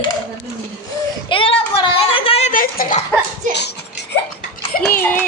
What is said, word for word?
எங்கடா போற? எனக்கு பெஸ்ட்